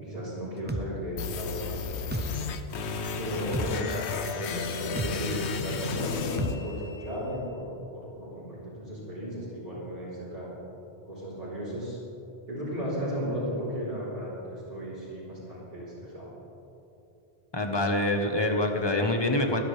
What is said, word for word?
Quizás no quiero ser agredido. Tus experiencias que igual pueden sacar cosas valiosas. Yo creo que me vas a hacer un rato porque la verdad estoy sí bastante estresado. Ah, vale, Edward, que te vaya muy bien y me cuentas.